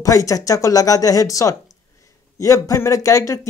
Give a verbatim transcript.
भाई चच्चा को लगा दिया हेडशॉट। ये भाई मेरा कैरेक्टर